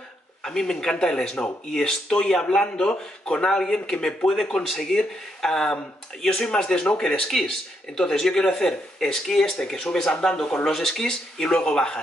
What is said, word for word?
A mí me encanta el Snow y estoy hablando con alguien que me puede conseguir... Um, yo soy más de Snow que de esquís, entonces yo quiero hacer esquí este que subes andando con los esquís y luego bajas.